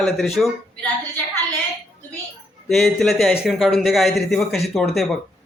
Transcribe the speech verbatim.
त्रिशू ते तिला ते आईस्क्रीम काढून दे. गायत्री ती बघ कशी तोडते बघ.